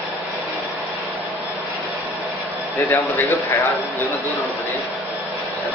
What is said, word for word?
这点我这个拍啥有那有那么的。